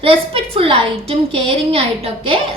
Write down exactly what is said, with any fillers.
respectful ആയിട്ടും caring ആയിട്ടൊക്കെ